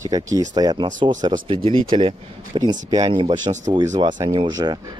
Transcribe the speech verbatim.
какие стоят насосы, распределители. В принципе, они, большинству из вас, они уже